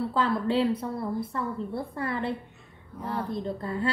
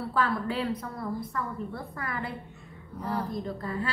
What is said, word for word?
qua một đêm xong rồi hôm sau thì vớt ra đây. À, thì được cả hai